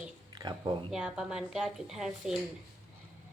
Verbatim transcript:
ครับผมยาวประมาณ เก้าจุดห้า เซน